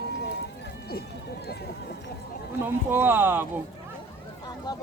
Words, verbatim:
Unomfowabo.